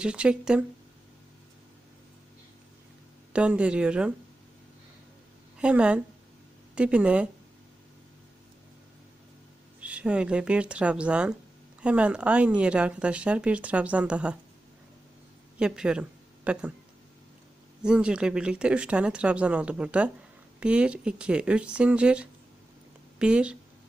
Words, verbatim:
çektim, döndürüyorum, hemen dibine şöyle bir trabzan, hemen aynı yere arkadaşlar bir trabzan daha yapıyorum. Bakın zincirle birlikte üç tane trabzan oldu burada. bir iki üç zincir, bir